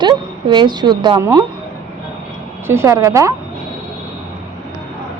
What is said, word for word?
Next వేసి చూద్దాము. చూసారు కదా,